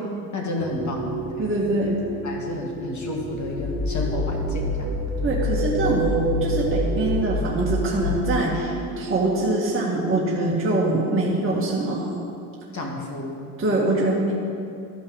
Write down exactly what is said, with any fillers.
那真的很棒。对对对，还是很很舒服的一个生活环境这样。对，可是这种就是北边的房子，可能在投资上，我觉得就没有什么涨幅。对，我觉得没。